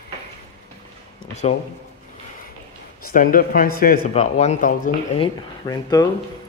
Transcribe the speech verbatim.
So standard price here is about one thousand eight rental.